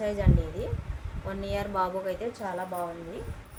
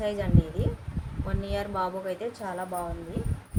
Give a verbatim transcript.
Size అండి ఇది. One year బాబుకి అయితే చాలా బాగుంది.